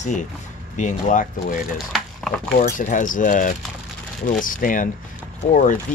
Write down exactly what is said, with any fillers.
See it being black the way it is. Of course, it has a little stand for the